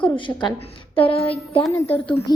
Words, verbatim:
करू शकाल. तर त्यानंतर तुम्ही